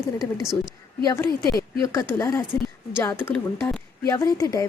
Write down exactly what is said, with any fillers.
ఎవరైతే ఈ యొక్క తులారాశి జాతకులు ఉంటారో, ఎవరైతే